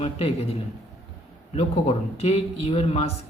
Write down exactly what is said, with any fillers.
একটা এঁকে দিলেন। লক্ষ্য করুন ঠিক ইউ এর মাস